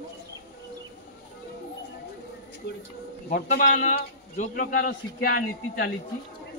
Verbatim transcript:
वर्तमान जो प्रकार शिक्षा नीति चली